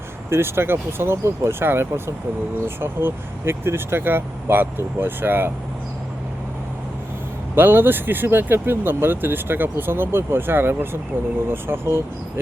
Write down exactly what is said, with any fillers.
তিরিশ টাকা পঁচানব্বই পয়সা, আড়াই পার্সেন্ট প্রণোদনা সহ একত্রিশ টাকা বাহাত্তর পয়সা। বাংলাদেশ কৃষি ব্যাংকের পিন নম্বরে তিরিশ টাকা পঁচানব্বই পয়সা, আড়াই পার্সেন্ট প্রণোদনা সহ